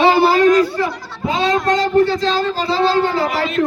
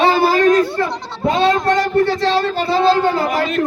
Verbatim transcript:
মানুষ বলার পরে বুঝেছে আমি কথা বলবো না।